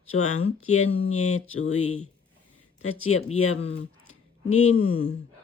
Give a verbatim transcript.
choáng chiên nhê chuối ta chiệp yểm nín